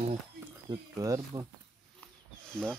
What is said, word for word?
Тут торба. Да.